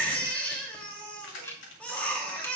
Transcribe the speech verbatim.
(no speech)